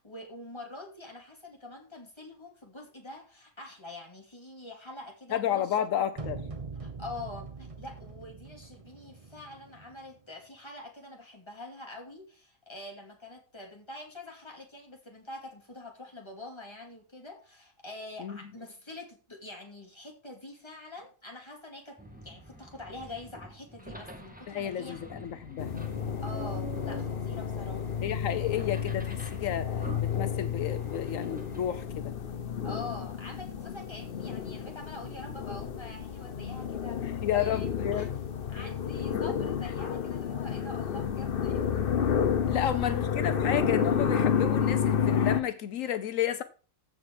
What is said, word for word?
و والمرّة دي أنا حاسة إن كمان تمثيلهم في الجزء ده أحلى، يعني في حلقة كده خدوا دينا على بعض الشربيني أكتر. آه، لأ ودينا الشربيني فعلًا عملت في حلقة كده أنا باحبها لها أوي، آآ لمّا كانت بنتها هي مش عايزة أحرق لِك يعني، بس بنتها كانت المفروض هتروح لباباها يعني وكده، آآ ع إمم. مثّلت الد يعني الحتّة دي فعلًا أنا حاسة إن هي كانت يعني المفروض تاخد عليها جايزة على الحتّة دي بس من كتر هي ما هي لذيذة، أنا باحبها. آه، لأ خطيرة بصراحة. هي حقيقية كده تحسّيها بتمثّل ب ب يعني بروح كده. آه، عملت مسلسل كإني يعني أنا بقيت عمّالة أقول يا رب أبقى أم حلوة زيها كده، يا رب، آآ يا رب. عندي صبر زيها كده اللي هو إيه ده الله بجد يعني. لأ، هُم المشكلة في حاجة، إن هُم بيحببوا الناس اللي في اللمة الكبيرة دي اللي هي ص